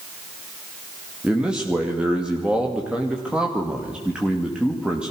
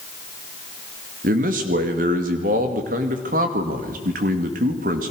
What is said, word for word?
In this way, there is evolved a kind of compromise between the two principles.